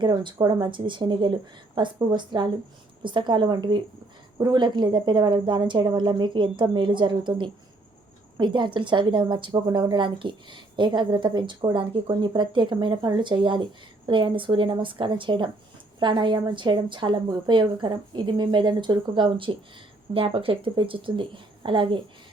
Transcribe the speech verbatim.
దగ్గర ఉంచుకోవడం మంచిది. శనగలు, పసుపు వస్త్రాలు, పుస్తకాలు వంటివి గురువులకు లేదా పేదవాళ్ళకు దానం చేయడం వల్ల మీకు ఎంతో మేలు జరుగుతుంది. విద్యార్థులు చదివినవి మర్చిపోకుండా ఉండడానికి, ఏకాగ్రత పెంచుకోవడానికి కొన్ని ప్రత్యేకమైన పనులు చేయాలి. ఉదయాన్నే సూర్య నమస్కారం చేయడం, ప్రాణాయామం చేయడం చాలా ఉపయోగకరం. ఇది మీ మెదడును చురుకుగా ఉంచి జ్ఞాపక శక్తి పెంచుతుంది. అలాగే